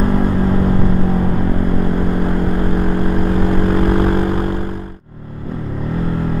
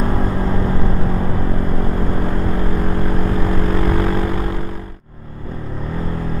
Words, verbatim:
(no speech)